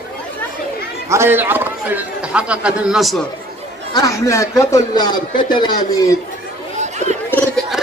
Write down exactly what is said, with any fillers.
هاي العوامل حققت النصر. احنا كطلاب كتلاميذ